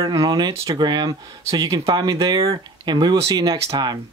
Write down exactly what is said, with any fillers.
and on Instagram, so you can find me there, and we will see you next time.